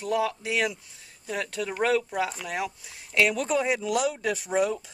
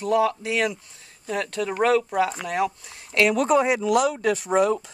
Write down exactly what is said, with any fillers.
locked in uh, to the rope right now. And we'll go ahead and load this rope.